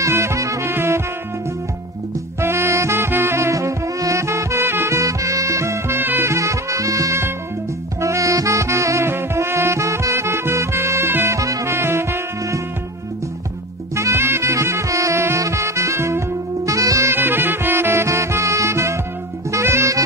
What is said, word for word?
(no speech)